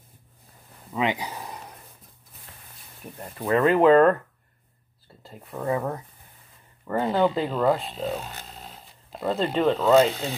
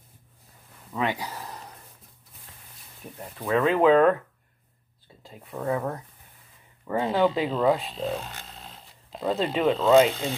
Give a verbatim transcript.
All right. Get back to where we were. It's going to take forever. We're in no big rush, though. I'd rather do it right and